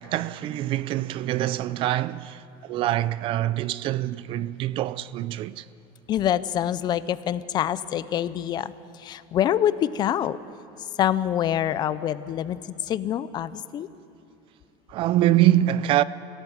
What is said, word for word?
tech-free weekend together sometime, like a digital re- detox retreat. That sounds like a fantastic idea. Where would we go? Somewhere uh, with limited signal, obviously. Uh, maybe a cab